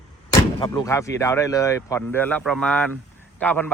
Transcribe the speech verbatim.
นะครับลูกค้าฟรีดาวได้เลยผ่อนเดือนละประมาณ เก้าพัน บาท